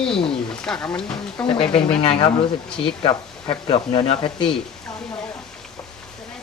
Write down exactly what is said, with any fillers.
นี่จากมันต้องแต่เป็นเป็นไงครับรู้สึกชีสกับเกือบเนื้อเนื้อแพตตี้